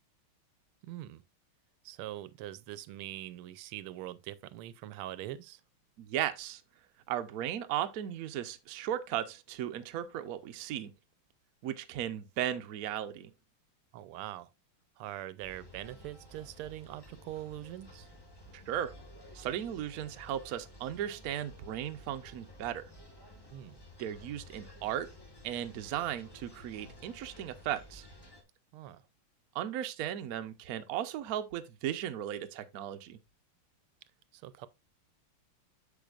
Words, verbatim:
Hmm. So, does this mean we see the world differently from how it is? Yes, our brain often uses shortcuts to interpret what we see, which can bend reality. Oh, wow. Are there benefits to studying optical illusions? Sure, studying illusions helps us understand brain function better. Hmm. They're used in art and design to create interesting effects. Huh. Understanding them can also help with vision related technology. So, a couple